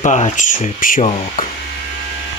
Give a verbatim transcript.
Patrzy psiok.